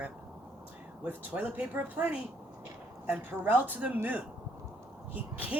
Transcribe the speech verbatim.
With toilet paper aplenty and Perel to the moon, he came